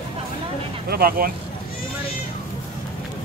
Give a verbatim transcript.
Berapa, Kon?